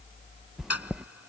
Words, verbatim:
(no speech)